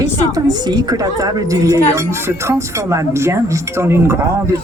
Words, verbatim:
Et c'est ainsi que la table du vieil homme se transforma bien vite en une grande